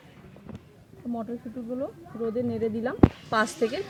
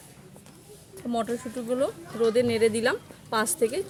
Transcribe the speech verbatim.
মটরশুঁটিগুলো রোদে নেড়ে দিলাম পাঁচ থেকে